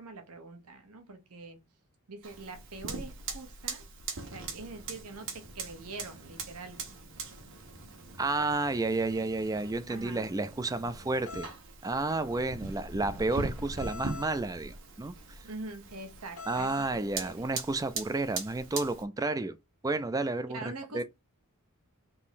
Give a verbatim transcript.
la pregunta, ¿no? Porque dice, la peor excusa, o sea, es decir, que no te creyeron, literal. Ah, ya, ya, ya, ya, ya. Yo entendí la, la excusa más fuerte. Ah, bueno, la, la peor excusa, la más mala, digamos, ¿no? Uh-huh, exacto. Ah, ya, una excusa burrera, más bien todo lo contrario. Bueno, dale, a ver, vos claro, una excusa,